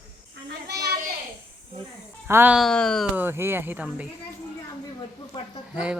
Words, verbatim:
हा हे आहेत आंबे. हे